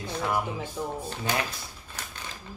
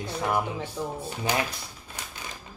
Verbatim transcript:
some tomato snacks